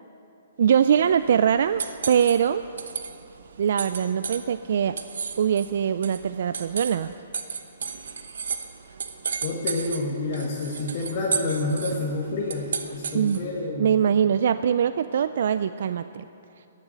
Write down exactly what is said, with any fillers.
Yo sí la noté rara, pero la verdad no pensé que hubiese una tercera persona. Yo tengo, mira, si estoy temblando, las manos las tengo frías. Mm, me imagino, o sea, primero que todo te voy a decir, cálmate.